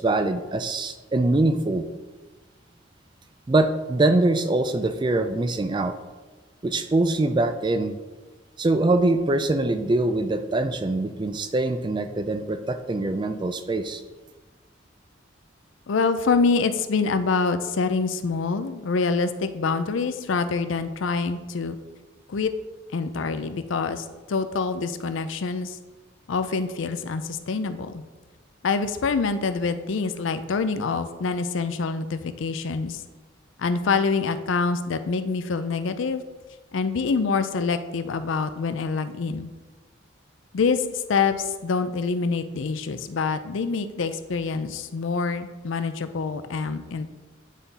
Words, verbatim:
valid as and meaningful. But then there's also the fear of missing out, which pulls you back in. So, how do you personally deal with the tension between staying connected and protecting your mental space? Well, for me, it's been about setting small, realistic boundaries rather than trying to quit entirely because total disconnections often feels unsustainable. I've experimented with things like turning off non essential notifications, unfollowing accounts that make me feel negative, and being more selective about when I log in. These steps don't eliminate the issues, but they make the experience more manageable and, and